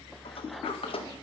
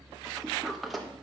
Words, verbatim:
(no speech)